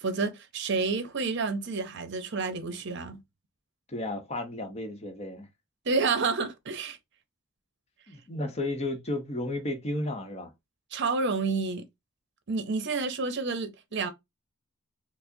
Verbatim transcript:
否则谁会让自己的孩子出来留学啊？对呀，花两倍的学费，对呀，那所以就就容易被盯上，是吧？超容易。你你现在说这个两